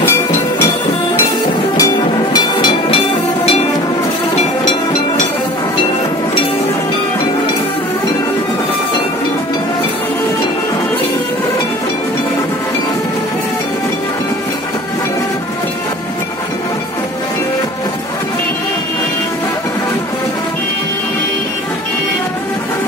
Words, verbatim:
(no speech)